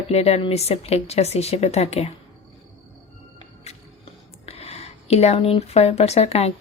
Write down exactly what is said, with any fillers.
Plate আর মিসে প্লেকজাস হিসেবে থাকে। ইলাউনিন fibres are connected